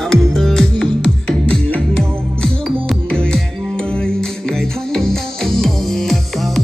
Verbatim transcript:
(no speech)